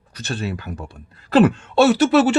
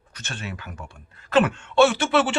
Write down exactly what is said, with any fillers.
구체적인 방법은. 그러면 어, 이거 뜻벌 구조